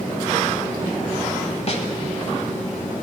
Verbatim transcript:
(no speech)